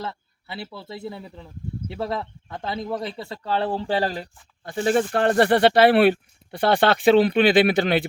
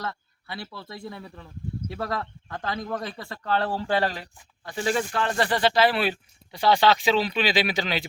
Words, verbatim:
हानी पोहोचायची नाही मित्रांनो. हे बघा आता आणि बघा हे कसं काळं उमटायला लागले. असं लगेच काळ जसा जसा टाईम होईल तसा असं अक्षर उमटून येते मित्रांनो. ह्याची